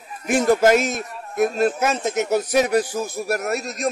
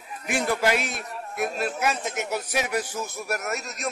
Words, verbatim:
lindo país, que me encanta que conserven su, su verdadero idioma.